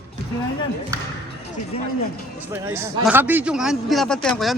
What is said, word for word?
sixty-nine yan. sixty-nine yan. Naka-video nga, binabantayan ko yan.